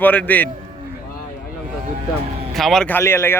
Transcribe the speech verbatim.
পরের দিন খামার খালি এলাকা